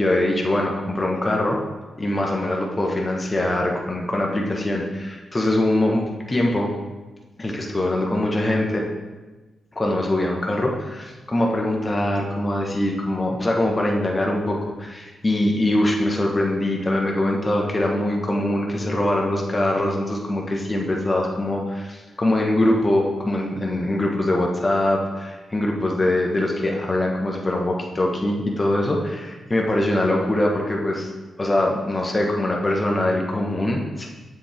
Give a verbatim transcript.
Yo he dicho, bueno, compro un carro y más o menos lo puedo financiar con, con aplicación. Entonces hubo un mo- tiempo en el que estuve hablando con mucha gente cuando me subía a un carro, como a preguntar, como a decir, como, o sea, como para indagar un poco. Y, y ush, me sorprendí, también me comentaba que era muy común que se robaran los carros, entonces como que siempre estabas como, como en grupo, como en, en- en grupos de WhatsApp, en grupos de, de los que hablan como si fuera un walkie-talkie y todo eso. Y me pareció una locura porque pues, o sea, no sé, como una persona del común